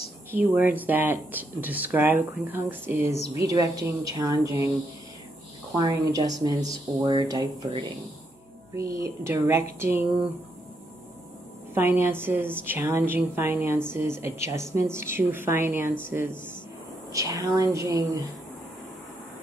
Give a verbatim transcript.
Keywords that describe a quincunx is redirecting, challenging, requiring adjustments, or diverting. Redirecting finances, challenging finances, adjustments to finances, challenging